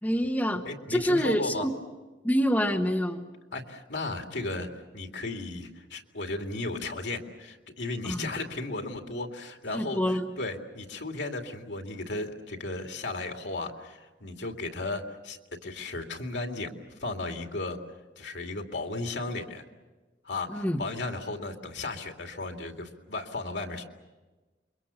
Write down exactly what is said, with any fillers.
哎呀，就没没听说是像过吗？没有哎，没有。哎，那这个你可以是我觉得你有条件，因为你家啊，的苹果那么多，然后太多了。对，你秋天的苹果，你给它这个下来以后啊，你就给它洗就是冲干净，放到一个就是一个保温箱里面啊，保嗯，温箱以后呢，等下雪的时候，你就给外放到外面